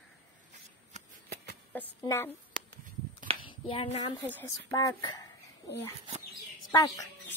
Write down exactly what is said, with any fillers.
What's name? Yeah, name is Spark. Yeah, Spark.